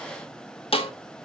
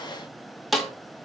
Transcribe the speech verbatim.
(no speech)